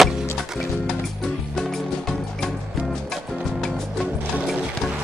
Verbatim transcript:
(no speech)